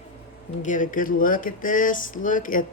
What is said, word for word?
And get a good look at this. Look at